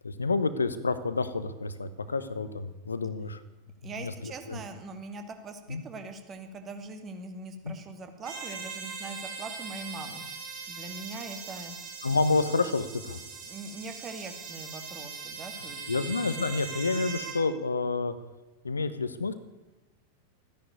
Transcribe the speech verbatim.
То есть не мог бы ты справку о доходах прислать, пока что вот выдумываешь? Я, если честно, ну, меня так воспитывали, что никогда в жизни не, не спрошу зарплату, я даже не знаю зарплату моей мамы. Для меня это А мама вас хорошо воспитывала? н- некорректные вопросы, да, то есть. Я знаю, знаю. Нет, я имею в виду, что э, имеет ли смысл